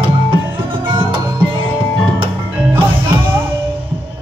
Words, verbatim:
(no speech)